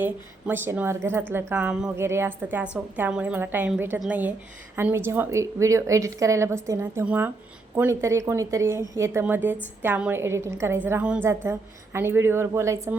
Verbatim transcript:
मशीनवर घरातलं काम वगैरे असतं त्या त्यामुळे मला टाईम भेटत नाही आहे. आणि मी जेव्हा व्हिडिओ एडिट करायला बसते ना तेव्हा कोणीतरी कोणीतरी येतं मध्येच, त्यामुळे एडिटिंग करायचं राहून जातं आणि व्हिडिओवर बोलायचं